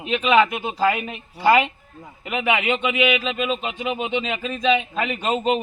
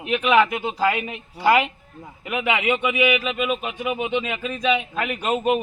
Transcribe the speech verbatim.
એકલા હાથે તો થાય નહીં, થાય એટલે દારિયો કરીએ એટલે પેલો કચરો બધો નીકળી જાય, ખાલી ઘઉં ઘઉં